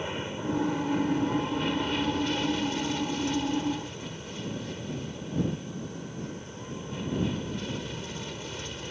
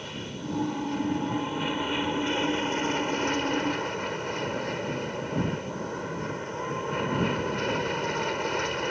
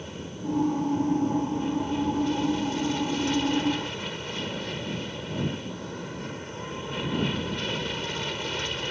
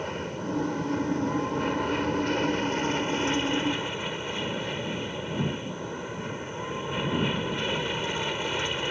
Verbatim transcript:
(no speech)